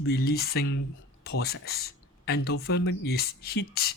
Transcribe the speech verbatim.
releasing process. Endothermic is heat